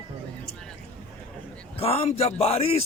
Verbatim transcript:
काम जब बारिश